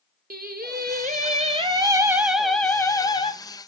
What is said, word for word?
(no speech)